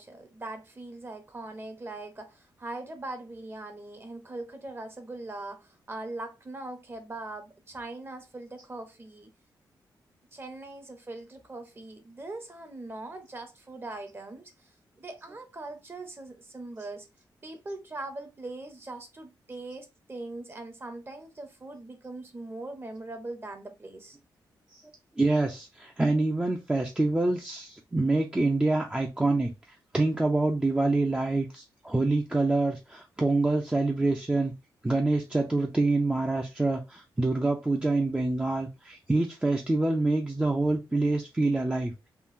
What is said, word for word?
that feels iconic, like Hyderabad biryani and Kolkata rasgulla, uh, Lucknow kebab, China's filter coffee, Chennai's filter coffee. These are not just food items, they are cultural s- symbols. People travel place just to taste things, and sometimes the food becomes more memorable than the place. Yes, and even festivals make India iconic. Think about Diwali lights, Holi colors, Pongal celebration, Ganesh Chaturthi in Maharashtra, Durga Puja in Bengal. Each festival makes the whole place feel alive.